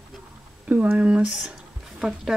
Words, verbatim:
Yuvarımız. Bak